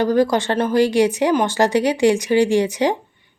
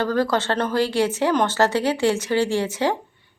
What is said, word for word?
ভালোভাবে কষানো হয়ে গিয়েছে, মশলা থেকে তেল ছেড়ে দিয়েছে।